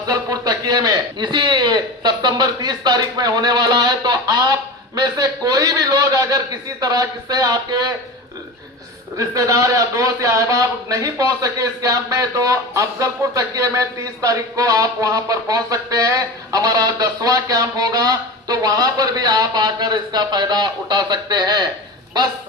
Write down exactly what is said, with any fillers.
शाहजहांपुर तकिए में इसी सितंबर तीस तारीख में होने वाला है। तो आप में से कोई भी लोग अगर किसी तरह से आपके रिश्तेदार या दोस्त या अहबाब नहीं पहुंच सके इस कैंप में, तो अफजलपुर तकिए में तीस तारीख को आप वहां पर पहुंच सकते हैं। हमारा दसवां कैंप होगा, तो वहां पर भी आप आकर इसका फायदा उठा सकते हैं। बस